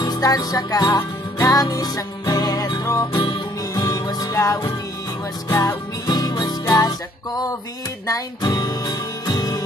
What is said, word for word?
Distansya ka ng isang metro. Umiiwas ka, umiiwas ka, umiiwas ka sa COVID nineteen.